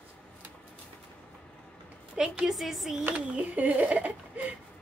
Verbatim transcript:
Thank you, Sissy.